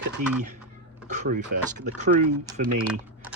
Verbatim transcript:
at the crew first. The crew for me